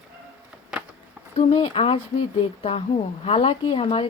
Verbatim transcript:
तुम्हें आज भी देखता हूँ, हालांकि हमारे